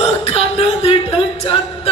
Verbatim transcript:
Karena tidak cantik.